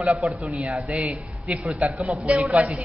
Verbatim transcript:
la oportunidad de disfrutar como público asistente.